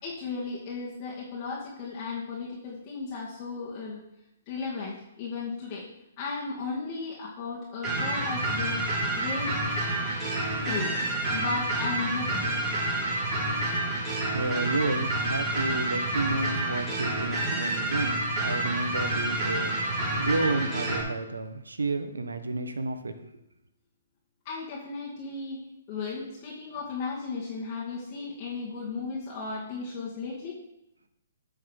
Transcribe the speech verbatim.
It really is. The ecological and political themes are so uh, relevant even today. I am only about a third of the way through, but I am hooked. Uh, really, absolutely. The humor and pacing are insane. I remember being uh, blown away by the sheer imagination of it. I definitely will. Speaking of imagination, have you seen any good movies or T V shows lately?